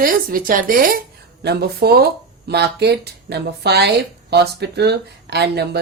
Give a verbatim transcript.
which are they? Number four, market. Number five, hospital. And number